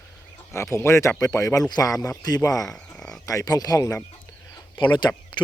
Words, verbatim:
ผมก็จะจับไปปล่อยบ้านลูกฟาร์มนะครับที่ว่าไก่พ่องๆนะครับพอเราจับ